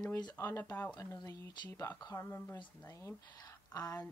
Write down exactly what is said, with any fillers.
and he was on about another YouTuber, I can't remember his name, and